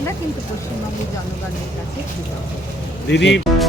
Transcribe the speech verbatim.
আমরা কিন্তু পশ্চিমবঙ্গের জনগণের কাছে দিদি